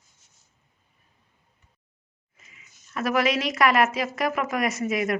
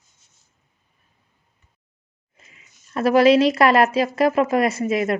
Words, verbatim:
അതുപോലെ ഇനി ഈ കാലാത്തിയൊക്കെ പ്രൊപ്പഗേഷൻ ചെയ്ത്